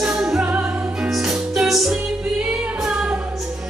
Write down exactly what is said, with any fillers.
sunrise, their sleepy eyes